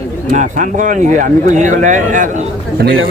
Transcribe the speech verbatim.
না চান কৰা নেকি আমি কৈছোঁ বোলে